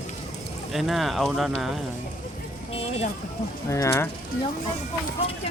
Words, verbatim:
ไอ้หน้าเอาด้านหน้าหน่อยโอ้ยดักไอ้หน้าน้องน้องคงคงจะ